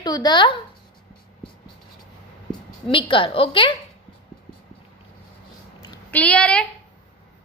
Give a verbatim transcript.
to the beaker. Okay, clear है?